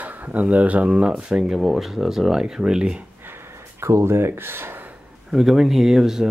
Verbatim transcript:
and those are not fingerboard. Those are like really cool decks. We go in here with a